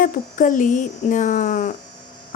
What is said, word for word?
ಬುಕ್ಕಲ್ಲಿ